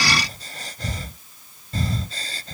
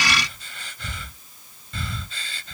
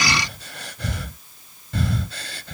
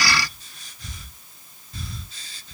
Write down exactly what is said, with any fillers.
(no speech)